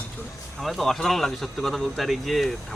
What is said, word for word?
আমার তো অসাধারণ লাগে সত্যি কথা বলতে। আর এই যে